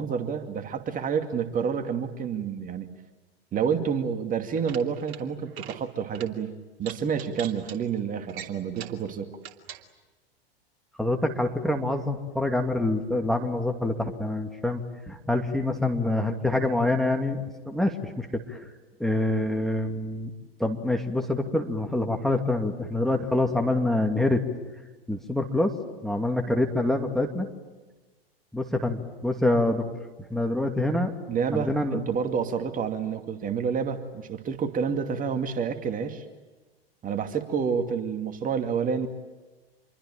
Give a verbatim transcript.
المنظر ده ده حتى في حاجات متكررة كان ممكن يعني لو انتم دارسين الموضوع فعلا كان ممكن تتخطوا الحاجات دي. بس ماشي كمل خليني للاخر عشان ابقى اديكوا فرصتكم. حضرتك على فكرة معظم تتفرج عامل ال- اللي عامل النظافة اللي تحت، يعني مش فاهم هل في مثلا، هل في حاجة معينة يعني؟ بس ماشي مش مشكلة. أم، طب ماشي، بص يا دكتور، المرحلة المرحلة التانية احنا دلوقتي خلاص عملنا انهيرت للسوبر كلاس وعملنا كريتنا اللعبة بتاعتنا. بص يا فندم، بص يا دكتور، احنا دلوقتي هنا لعبة؟ عندنا. انتوا برضو اصرتوا على انكم تعملوا لعبة؟ مش قلت لكم الكلام ده تفاهم مش هياكل عيش؟ انا بحسبكم في المشروع الاولاني